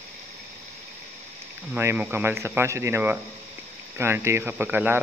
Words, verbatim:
मैं मुकम्मल सफ़ा शुदी ने कांटे खपकला